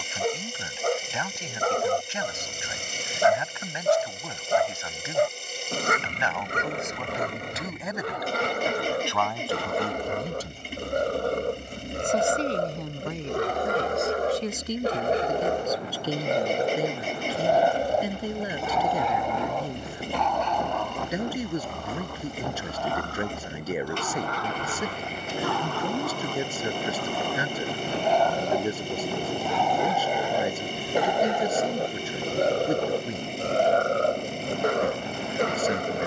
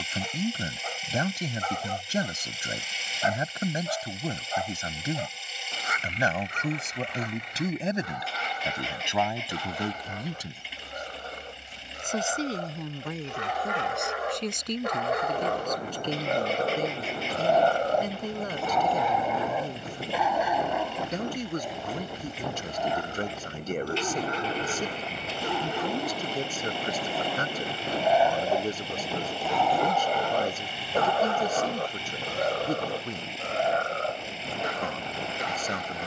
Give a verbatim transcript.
from England, Doughty had become jealous of Drake and had commenced to work for his undoing. And now proofs were only too evident that he had tried to provoke a mutiny. So seeing him brave and courteous, she esteemed him for the gifts which gained him the favour of the king, and they lived together in youth. Doughty was greatly interested in Drake's idea of sailing the Pacific, and promised to get Sir Christopher Hatton, one of Elizabeth's most influential advisers, to intercede for Drake with the Queen. Then, south of the